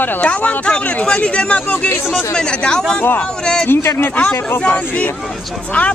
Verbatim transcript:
დავამთავრეთ, თქვენი დემაგოგიის მოსმენა, დავამთავრეთ. ინტერნეტის ეპოქაში.